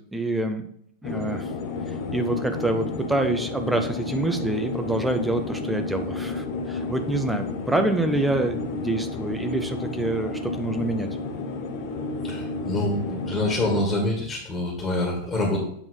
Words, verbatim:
И, э, и вот как-то вот пытаюсь отбрасывать эти мысли и продолжаю делать то, что я делаю. Вот не знаю, правильно ли я действую или все-таки что-то нужно менять? Ну, для начала надо заметить, что твоя работа